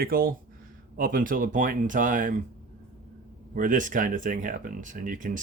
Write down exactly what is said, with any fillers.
up until the point in time where this kind of thing happens, and you can